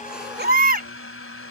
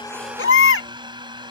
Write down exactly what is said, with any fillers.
(no speech)